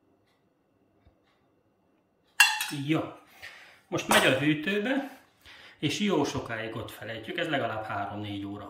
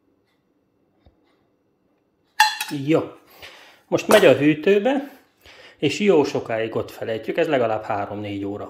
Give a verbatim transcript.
Jó, most megy a hűtőbe, és jó sokáig ott felejtjük, ez legalább három-négy óra